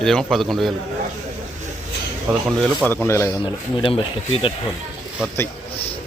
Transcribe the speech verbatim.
ఇదేమో పదకొండు వేలు పదకొండు వేలు పదకొండు వేల ఐదు వందలు medium best three thirty four కొత్తవి